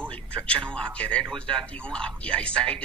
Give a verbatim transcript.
infection हो, आंखें red हो जाती हूँ, आपकी आई साइट